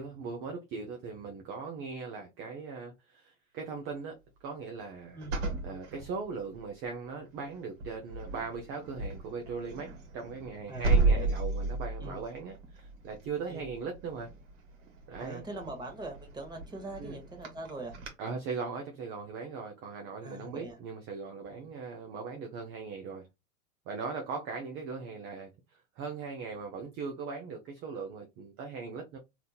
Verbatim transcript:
Vừa mới lúc chiều thôi thì mình có nghe là cái, a, cái thông tin á, có nghĩa là, Ừm. ờ, cái số lượng mà xăng nó bán được trên, ơ, ba mươi sáu cửa hàng của Petrolimex trong cái ngày À. hai ngày đầu mà nó ban Ừm. mở bán á, là chưa tới hai nghìn lít nữa mà. Đấy. À, thế là mở bán rồi à? Mình tưởng là chưa ra chứ Ừm. nhỉ? Thế là ra rồi à? Ở Sài Gòn, ở trong Sài Gòn thì bán rồi, còn Hà Nội thì À, mình hông vậy biết, à? nhưng mà Sài Gòn là bán, a, mở bán được hơn hai ngày rồi. Và nói là có cả những cái cửa hàng là hơn hai ngày mà vẫn chưa có bán được cái số lượng mà, ừm, tới hai nghìn lít nữa.